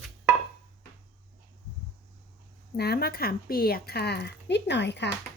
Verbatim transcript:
น้ำมะขามเปียกค่ะนิดหน่อยค่ะ